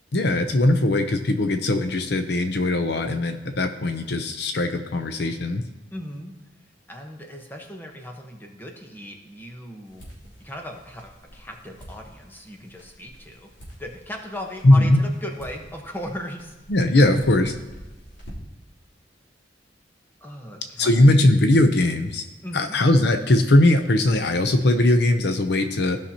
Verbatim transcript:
Yeah, it's a wonderful way because people get so interested, they enjoy it a lot, and then at that point, you just strike up conversations. Mhm. And especially whenever you have something good good to eat, you you kind of have have a captive audience you can just speak to. The captive audi audience in a good way, of course. Yeah, yeah, of course. Oh, So you gosh. mentioned video games. Uh, Mhm. how's that? Because for me personally, I also play video games as a way to